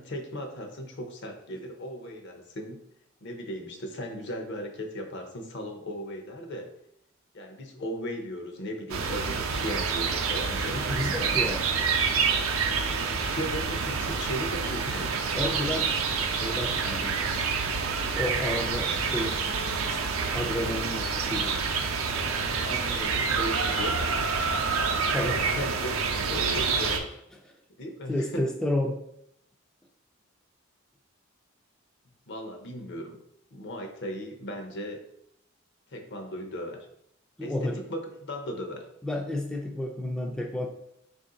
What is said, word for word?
Tekme atarsın çok sert gelir. Away dersin. Ne bileyim işte sen güzel bir hareket yaparsın. Salon away der de. Yani biz away diyoruz. Ne bileyim. O ağırlık şu adrenalin şeyi. Testosteron. Valla bilmiyorum. Muay Thai bence Tekvando'yu döver. Estetik bakımından da döver. Ben estetik bakımından Tekvan